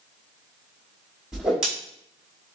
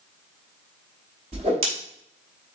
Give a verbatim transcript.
(no speech)